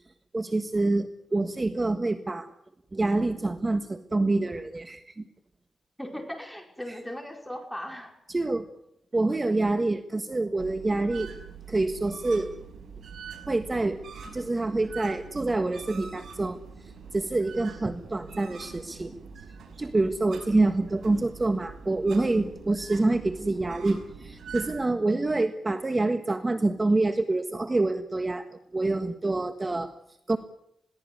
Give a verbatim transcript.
我其实我是一个会把压力转换成动力的人耶。怎么怎么个说法？就我会有压力，可是我的压力可以说是会在，就是它会在住在我的身体当中，只是一个很短暂的时期。就比如说我今天有很多工作做嘛，我我会我时常会给自己压力，可是呢，我就会把这个压力转换成动力啊。就比如说 ，OK， 我有很多压，我有很多的工